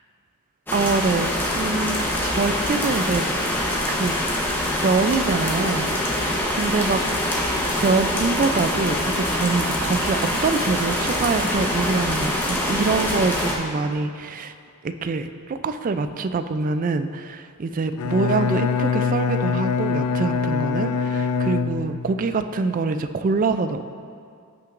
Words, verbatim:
어 네. 음 저희 집은 이제 그 면이잖아요. 근데 막 면 군고자도 사실 저는 거기에 어떤 재료 추가해서 요리하는 이런 거에 조금 많이 이렇게 포커스를 맞추다 보면은 이제 모양도 예쁘게 썰기도 하고 야채 같은 거는 그리고 고기 같은 거를 이제 골라서 넣